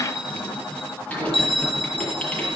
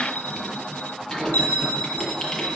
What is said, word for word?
(no speech)